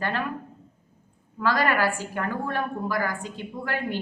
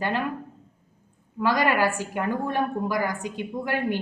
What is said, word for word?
தனம் மகர ராசிக்கு அனுகூலம், கும்பராசிக்கு புகழ்.